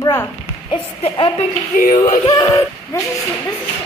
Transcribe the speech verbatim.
Bruh, it's the epic view again! This is, this is